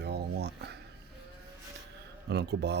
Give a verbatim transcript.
all I want. And Uncle Bob.